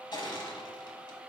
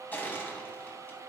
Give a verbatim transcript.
(no speech)